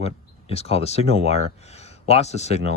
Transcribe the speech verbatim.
what is called a signal wire lost the signal.